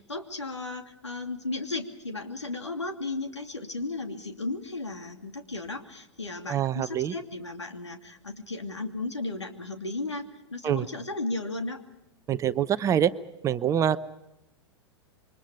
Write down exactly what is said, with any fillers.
tốt cho, ơ, miễn dịch thì bạn cũng sẽ đỡ bớt đi những cái triệu chứng như là bị dị ứng hay là các kiểu đó. Thì, ờ, bạn À, cứ hợp sắp lý. xếp để mà bạn, à, à, thực hiện là ăn uống cho đều đặn và hợp lý nha, nó sẽ hỗ Ừm, trợ rất là nhiều luôn đó. mình thấy cũng rất hay đấy. Mình cũng, a